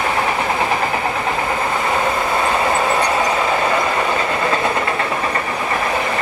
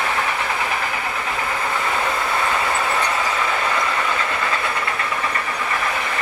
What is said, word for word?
(no speech)